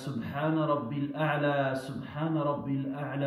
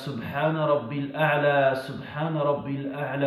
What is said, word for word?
سبحان ربي الأعلى سبحان ربي الأعلى.